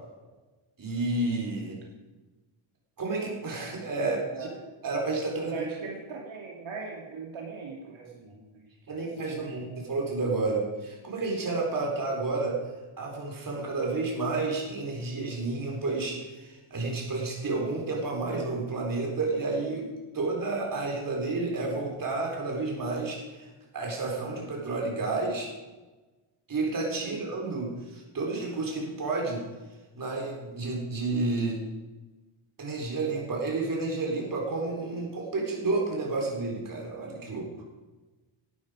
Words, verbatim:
E como é que é, era pra gente estar tendo. Mas que ele tá nem, né? Ele não tá nem aí pro resto do mundo, né? Tá nem pro resto do mundo, você falou tudo agora. Como é que a gente era para estar agora avançando cada vez mais em energias limpas, a gente, para gente ter algum tempo a mais no planeta, e aí toda a agenda dele é voltar cada vez mais à extração de petróleo e gás, e ele está tirando todos os recursos que ele pode na, de, de energia limpa. Ele vê energia limpa como um competidor para o negócio dele, cara. Olha que louco.